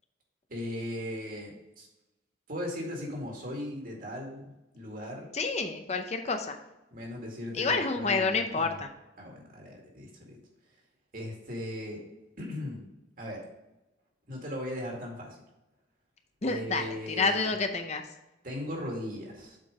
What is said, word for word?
Eh, puedo decirte así como soy de tal lugar, Sí, cualquier cosa. menos Igual es decirte un juego, no un... un- importa. Ah, bueno, dale, dale, listo, listo. Este, a ver, no te lo voy a dejar tan fácil. Dale, tirate lo Eh, que tengas. tengo rodillas.